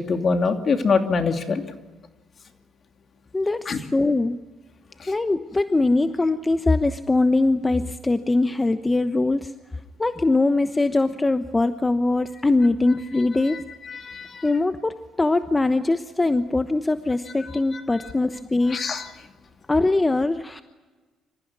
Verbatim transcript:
to burn out if not managed well. That's true. Like, but many companies are responding by setting healthier rules, like no message after work hours and meeting free days. Remote work taught managers the importance of respecting personal space. Earlier,